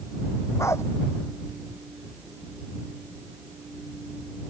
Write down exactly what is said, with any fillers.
(no speech)